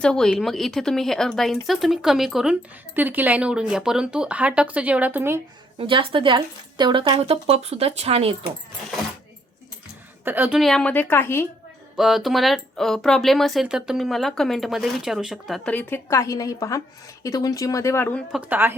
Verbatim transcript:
होईल. मग इथे तुम्ही हे अर्धा इंच तुम्ही कमी करून तिरकी लाईन ओढून घ्या. परंतु हा टक्स जेवढा तुम्ही जास्त द्याल तेवढं काय होतं, पफ सुद्धा छान येतो. तर अजून यामध्ये काही तुम्हाला प्रॉब्लेम असेल तर तुम्ही मला कमेंटमध्ये विचारू शकता. तर इथे काही नाही, पहा इथे उंचीमध्ये वाढवून फक्त आहे